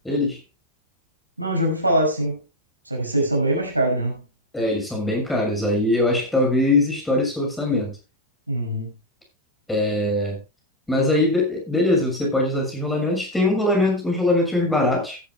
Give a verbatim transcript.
Eles? Não, já ouvi falar assim. Só que vocês são bem mais caros, né? É, eles são bem caros. Aí eu acho que talvez estoure seu orçamento. Uhum. É, mas aí, be- beleza, você pode usar esses rolamentos. Tem um rolamento, uns rolamentos mais baratos.